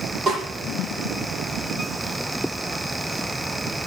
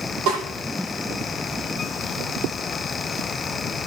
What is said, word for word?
(no speech)